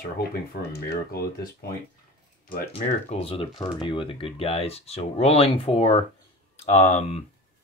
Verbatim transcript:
are hoping for a miracle at this point, but miracles are the purview of the good guys. So rolling for um,